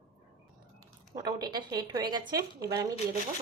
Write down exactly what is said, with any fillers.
মোটামুটি এটা সেট হয়ে গেছে। এবার আমি দিয়ে দেবো